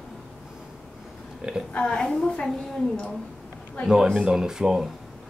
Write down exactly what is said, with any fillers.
Uh, animal friendly one, you know. Like no, I mean on the floor.